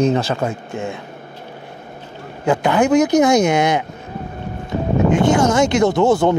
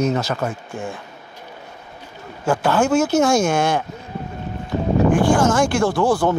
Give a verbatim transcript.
な社会って。いや、だいぶ雪ないね。雪がないけどどうぞ。